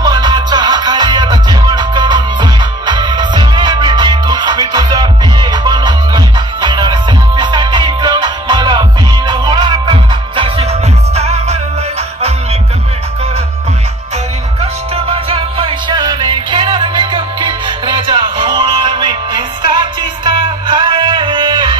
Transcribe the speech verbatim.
(no speech)